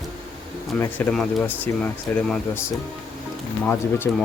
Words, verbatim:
আমি এক সাইডে মাছ বাছছি, মা এক সাইডে মাছ বাছছে। মাছ বেছে